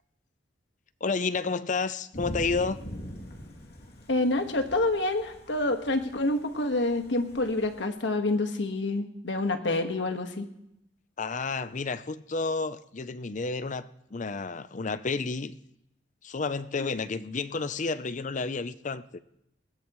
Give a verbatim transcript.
Hola Gina, ¿cómo estás? ¿Cómo te ha ido? Eh, Nacho, ¿todo bien? Todo tranqui, con un poco de tiempo libre acá. Estaba viendo si veo una peli o algo así. Ah, mira, justo yo terminé de ver una, una, una peli sumamente buena, que es bien conocida, pero yo no la había visto antes.